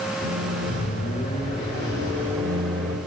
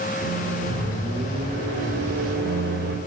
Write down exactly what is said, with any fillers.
(no speech)